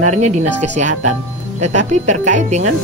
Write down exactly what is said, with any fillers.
sebenarnya dinas kesehatan, tetapi terkait dengan